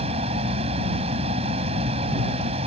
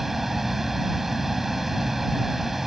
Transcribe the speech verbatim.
(no speech)